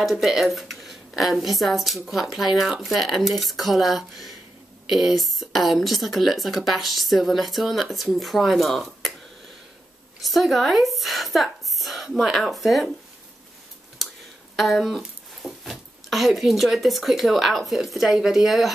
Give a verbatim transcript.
Add a bit of um, pizzazz to a quite plain outfit, and this collar is um, just like a looks like a bashed silver metal, and that's from Primark. So guys, that's my outfit. Um, I hope you enjoyed this quick little outfit of the day video.